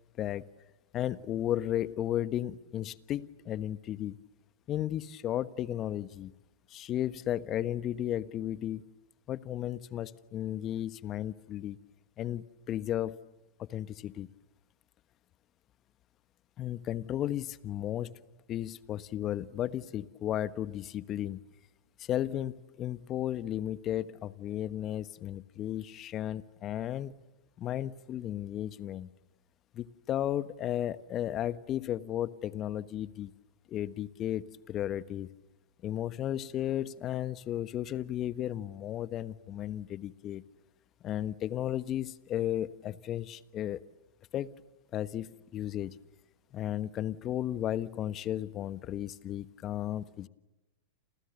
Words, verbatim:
bag and overra- overriding instinct identity. In the short technology shapes like identity activity, but humans must engage mindfully and preserve authenticity. And control is most is possible, but is required to discipline. Self-imposed limited awareness, manipulation, and mindful engagement. Without a, a active effort, technology de- uh, decays priorities, emotional states, and so- social behavior more than human dedicate. And technologies uh, affect, uh, affect passive usage and control while conscious boundaries leak calms